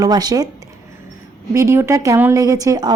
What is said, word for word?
ভালোবাসে। ভিডিওটা কেমন লেগেছে